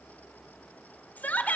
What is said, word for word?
Stop it!